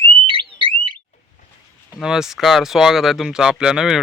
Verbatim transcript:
नमस्कार, स्वागत आहे तुमचं आपल्या नवीन